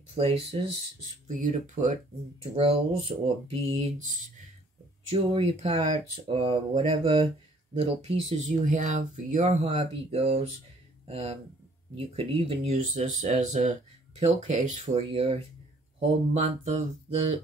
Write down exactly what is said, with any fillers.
places for you to put drills or beads, jewelry parts, or whatever little pieces you have for your hobby goes. Um, you could even use this as a pill case for your whole month of the